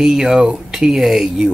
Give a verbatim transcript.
B O T A U